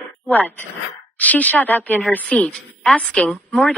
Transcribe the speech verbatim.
What? She shot up in her seat, asking, more